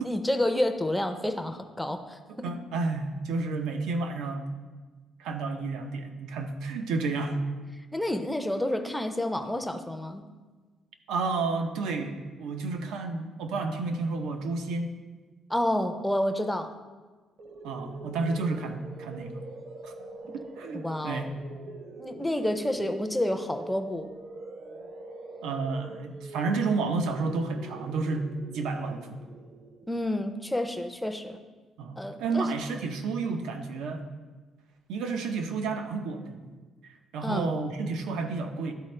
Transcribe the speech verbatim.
你这个阅读量非常很高。嗯，哎，就是每天晚上看到一两点，看就这样。哎，那你那时候都是看一些网络小说吗？啊，对，我就是看，我不知道你听没听说过诛仙哦，我我知道。啊，我当时就是看看那个，哇哦，对，那那个确实我记得有好多部。呃，反正这种网络小说都很长，都是几百万字嗯，确实确实。啊。呃，哎，但是买实体书又感觉，一个是实体书家长会管，然后实体嗯。书还比较贵。